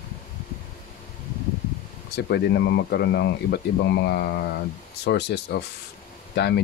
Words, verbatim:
Kasi pwede naman magkaroon ng iba't ibang mga sources of damage